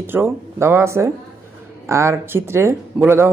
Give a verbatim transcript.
চিত্র দেওয়া আছে আর চিত্রে বলে দেওয়া